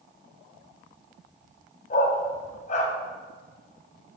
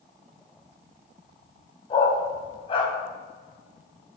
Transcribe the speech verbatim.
(no speech)